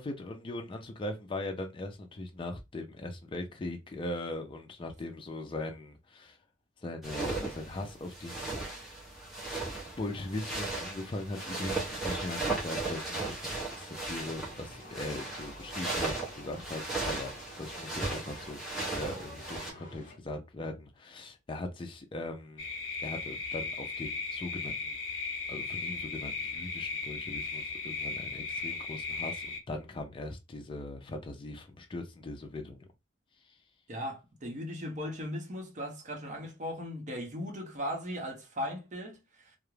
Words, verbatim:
Sowjetunion anzugreifen, war ja dann erst natürlich nach dem Ersten Weltkrieg äh, und nachdem so sein, seine, sein Hass auf die Bolschewismus angefangen hat, die wahrscheinlich Satire, was er so geschrieben hat, auch gesagt hat, aber das muss jetzt einfach so äh, im Kontext gesagt werden. Er hat sich, ähm, er hatte dann auf den sogenannten, also von ihm sogenannten jüdischen Bolschewismus irgendwann einen extrem großen Hass und dann kam erst diese Fantasie vom Stürzen der Sowjetunion. Ja, der jüdische Bolschewismus, du hast es gerade schon angesprochen, der Jude quasi als Feindbild.